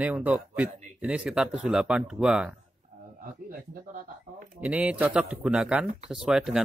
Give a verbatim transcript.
Ini untuk bit ini sekitar tujuh delapan dua. Ini cocok digunakan sesuai dengan